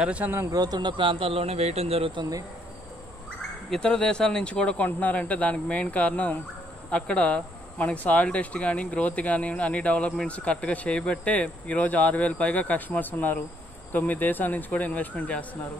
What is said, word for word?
ఎర్రచందనం గ్రోత్ ఉండే ప్రాంతాల్లోనే వేయటం జరుగుతుంది. ఇతర దేశాల నుంచి కూడా కొంటున్నారంటే దానికి మెయిన్ కారణం అక్కడ మనకి సాయిల్ టెస్ట్ కానీ గ్రోత్ కానీ అన్ని డెవలప్మెంట్స్ కరెక్ట్గా చేయబట్టే ఈరోజు ఆరు వేల పైగా కస్టమర్స్ ఉన్నారు. తొమ్మిది దేశాల నుంచి కూడా ఇన్వెస్ట్మెంట్ చేస్తున్నారు.